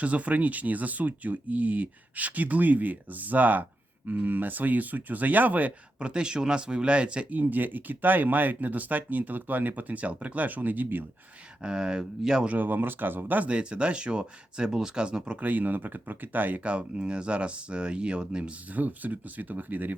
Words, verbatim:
шизофренічні за суттю і шкідливі за своєю суттю заяви про те, що у нас, виявляється, Індія і Китай мають недостатній інтелектуальний потенціал. Перекладаю, що вони дебіли. Е, я вже вам розказував, да, здається, да, що це було сказано про країну, наприклад, про Китай, яка зараз є одним з абсолютно світових лідерів